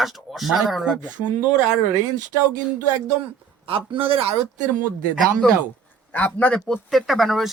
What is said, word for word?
অসাধারণ লাগবে, সুন্দর। আর রেঞ্জটাও কিন্তু একদম আপনাদের আয়ত্তের মধ্যে, দামটাও আপনাদের প্রত্যেকটা বেনারসি